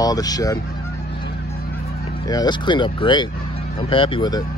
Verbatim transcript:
All the shed. Yeah, this cleaned up great. I'm happy with it.